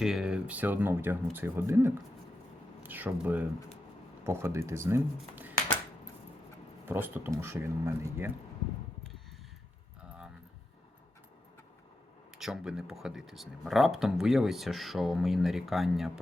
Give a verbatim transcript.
Все одно вдягну цей годинник, щоб походити з ним, просто тому що він в мене є. Чом би не походити з ним. Раптом виявиться, що мої нарікання